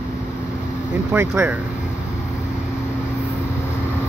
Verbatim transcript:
in Pointe Claire.